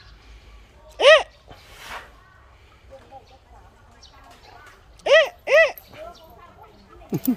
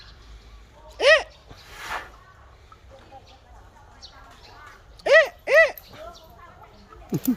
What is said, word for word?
เอ๊ะเอ๊ะเอ๊ะ